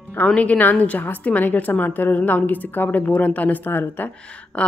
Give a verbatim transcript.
ಅವನಿಗೆ ನಾನು ಜಾಸ್ತಿ ಮನೆ ಕೆಲಸ ಮಾಡ್ತಾ ಇರೋದ್ರಿಂದ ಅವನಿಗೆ ಸಿಕ್ಕಾಪಟ್ಟೆ ಬೋರ್ ಅಂತ ಅನ್ನಿಸ್ತಾ ಇರುತ್ತೆ.